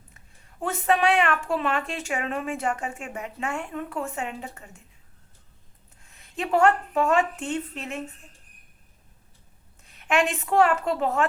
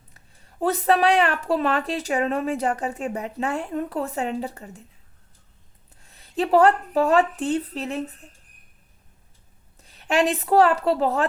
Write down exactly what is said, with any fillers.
उस समय आपको माँ के चरणों में जाकर के बैठना है, उनको सरेंडर कर देना है। ये बहुत बहुत डीप फीलिंग्स है एंड इसको आपको बहुत